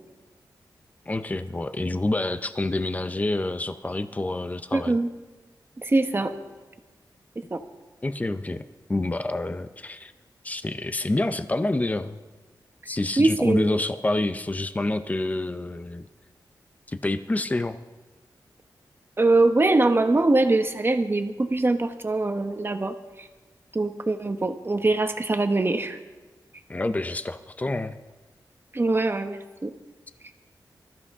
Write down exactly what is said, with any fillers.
Ok, ouais. Et du coup, bah, tu comptes déménager euh, sur Paris pour euh, le travail. Mhm. C'est ça, c'est ça. Ok, ok. Bon, bah, euh, c'est, c'est bien, c'est pas mal déjà. Si, si Oui, tu trouves des c'est offres sur Paris, il faut juste maintenant que, euh, qu'ils payent plus les gens. euh, ouais, normalement, ouais, le salaire il est beaucoup plus important euh, là-bas. Donc euh, bon, on verra ce que ça va donner. Ouais, bah, j'espère pour toi, hein. Ouais, ouais, merci.